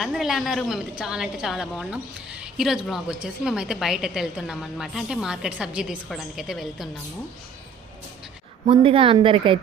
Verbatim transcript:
అందరూ ఎలా అన్నారు? మేమైతే చాలా అంటే చాలా బాగున్నాం. ఈరోజు బ్లాగ్ వచ్చేసి మేమైతే బయట అయితే వెళ్తున్నాం అనమాట. అంటే మార్కెట్ సబ్జీ తీసుకోవడానికి అయితే వెళ్తున్నాము. ముందుగా అందరికైతే